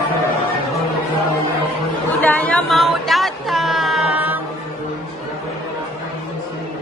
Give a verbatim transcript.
Kudanya mau datang.